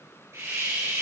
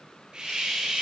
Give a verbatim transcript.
Shh.